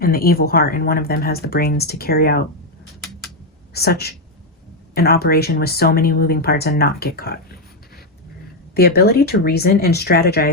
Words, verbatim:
and the evil heart, and one of them has the brains to carry out such an operation with so many moving parts and not get caught. The ability to reason and strategize